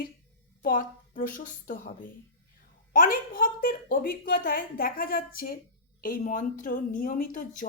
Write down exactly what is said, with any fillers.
পথ প্রশস্ত হবে। অনেক ভক্তের অভিজ্ঞতায় দেখা যাচ্ছে এই মন্ত্র নিয়মিত